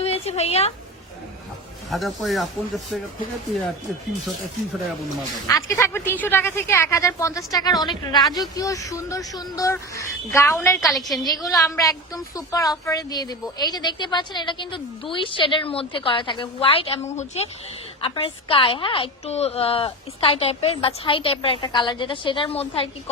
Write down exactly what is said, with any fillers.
হয়েছে ভাইয়া হাজার পঞ্চাশ টাকা থেকে তিনশো তিনশো টাকা পর্যন্ত মাল পাবেন। আজকে থাকবে তিনশো টাকা থেকে এক হাজার পঞ্চাশ টাকার অনেক রাজকীয় সুন্দর সুন্দর গাউনের কালেকশন, যেগুলো আমরা একদম সুপার অফারে দিয়ে দেবো। এই যে দেখতে পাচ্ছেন, এটা কিন্তু দুই শেডের মধ্যে করা থাকবে, হোয়াইট এবং হচ্ছে আপনার স্কাই, হ্যাঁ একটু স্কাই টাইপের বা ছাই টাইপের একটা কালার, যেটা সেটার মধ্যে আর কি